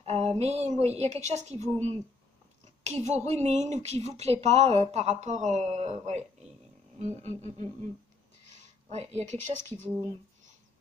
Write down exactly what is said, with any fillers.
Euh, mais oui, il y a quelque chose qui vous, qui vous rumine ou qui vous plaît pas euh, par rapport... Euh, ouais, mm, mm, mm, mm. Ouais, il y a quelque chose qui vous...